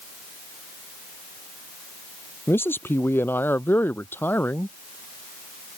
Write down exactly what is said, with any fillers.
Missus Pewee and I are very retiring.